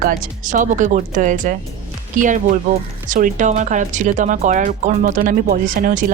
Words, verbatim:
কাজ সব ওকে করতে হয়েছে। কী আর বলবো, শরীরটাও আমার খারাপ ছিল, তো আমার করার মতন আমি পজিশানেও ছিলাম